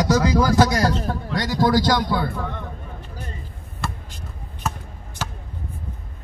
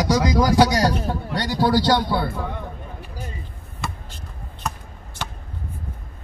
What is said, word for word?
Tubig once again, ready for the jumper.